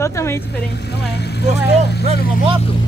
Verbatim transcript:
Totalmente diferente, não é? Gostou? Não é, não é uma moto?